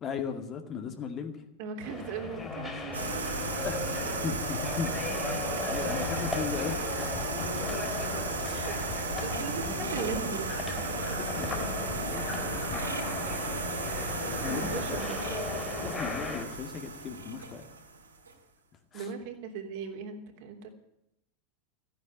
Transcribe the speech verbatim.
ايوه بالظبط، ما ده اسمه الليمبي. لما كانت بتقول له ايوه انا فاكر فيه ده ايه. الحاجات دي. اسمع الليمبي الخيشة كانت كده دماغ بقى. دماغك يا سيدي، انت كان انت